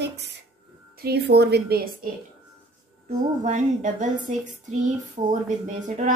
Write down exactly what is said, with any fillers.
six three four with base eight. two one six six three four with base eight. और